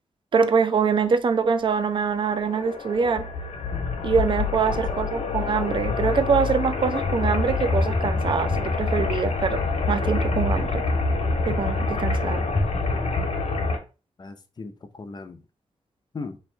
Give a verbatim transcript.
Pero pues obviamente estando cansado no me van a dar ganas de estudiar y al menos puedo hacer cosas con hambre. Creo que puedo hacer más cosas con hambre que cosas cansadas, así que preferiría estar más tiempo con hambre que con que cansada. Más tiempo con hambre. Hmm.